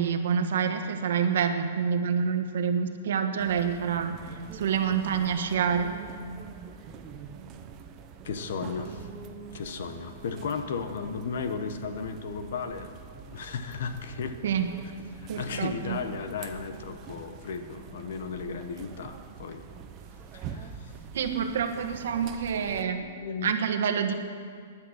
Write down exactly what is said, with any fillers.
Buenos Aires, che sarà inverno, quindi quando noi saremo in spiaggia lei sarà sulle montagne a sciare. Che sogno, che sogno. Per quanto ormai con il riscaldamento globale anche, sì, anche in Italia dai, non è troppo freddo, almeno nelle grandi città. Poi. Sì, purtroppo diciamo che anche a livello di